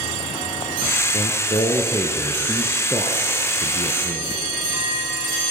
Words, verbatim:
Then all paper is being stopped to be obtained.